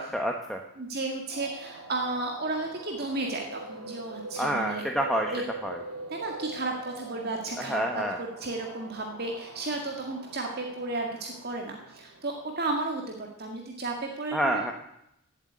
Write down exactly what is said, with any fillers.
আচ্ছা, আচ্ছা। যে হচ্ছে আ ওরা হয়তো কি দমে যায় তখন যে ও আচ্ছা আ মানে সেটা হয়, এ সেটা হয়। তাই না? কি খারাপ কথা বলবে, আচ্ছা খারাপ হ্যাঁ, কাজ হ্যাঁ। করছে এরকম ভাববে। সে হয়তো তখন চাপে পড়ে আর কিছু করে না। তো ওটা আমারও হতে পারত। আমি যদি চাপে পড়ে হ্যাঁ, হ্যাঁ।